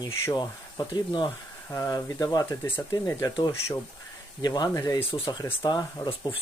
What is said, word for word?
що потрібно віддавати десятини для того, щоб Євангелія Ісуса Христа розповсюджувалося.